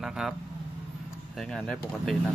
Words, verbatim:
นะครับใช้งานได้ปกตินะ